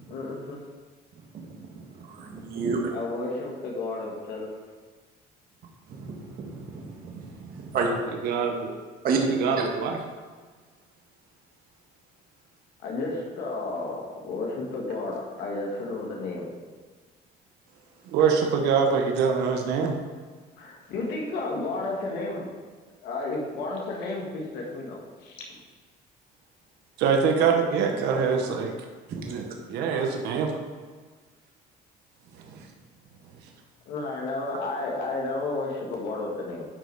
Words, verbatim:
Mm-hmm. You. I worship the God himself. Are you? The God. Are you? The God of what? I just uh, worship the God. I just know the name. Worship a God, but you don't know his name? You think uh, God has a name? Uh, if God has a name, please let me know. So I think God, yeah, God has like, yeah, he has a name. No, I never, I, I never worship a God with a name.